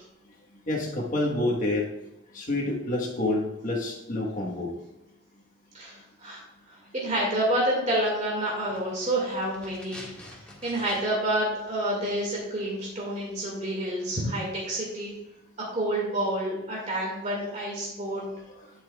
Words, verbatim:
Yes, couple both there. Sweet plus cold plus love combo. In Hyderabad and Telangana are also have many. In Hyderabad, uh, there is a creamstone in Jubilee Hills, high tech city, a cold bowl, a tank bund ice boat,